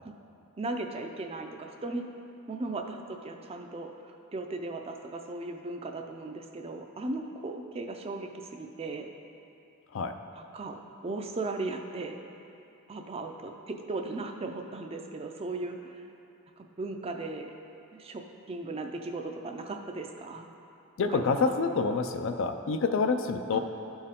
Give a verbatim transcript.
投げちゃいけないとか、人に物渡す時はちゃんと両手で渡すとか、そういう文化だと思うんですけど、あの光景が衝撃すぎて、はい。なんかオーストラリアってアバウト、適当だなって思ったんですけど、そういうなんか文化でショッキングな出来事とかなかったですか？やっぱガサツだと思いますよ。なんか言い方悪くすると